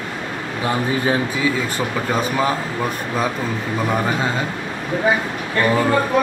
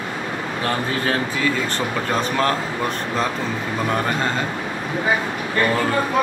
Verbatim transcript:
गांधी जयंती एक सौ पचासवां वर्षगांठ उनकी मना रहे हैं और